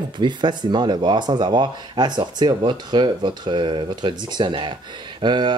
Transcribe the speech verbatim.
vous pouvez facilement le voir sans avoir à sortir votre, votre, votre dictionnaire. Euh,